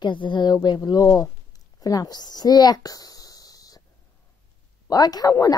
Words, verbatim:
Guess there's a little bit of lore. F NAF six. But I can't want